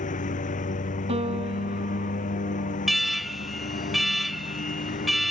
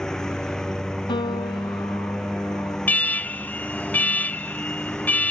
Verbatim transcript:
(no speech)